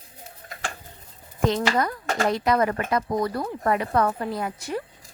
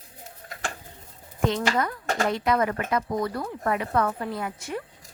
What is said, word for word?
தேங்காய் லைட்டாக வறுபட்டால் போதும். இப்போ அடுப்பு ஆஃப் பண்ணியாச்சு.